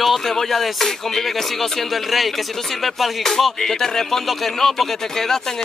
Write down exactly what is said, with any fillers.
Yo te voy a decir, convive, que sigo siendo el rey. Que si tú sirves para el hip hop, yo te respondo que no, porque te quedaste en el